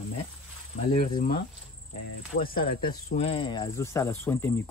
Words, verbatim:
mais malheureusement pour ça la tête soin azo ça la soin temiko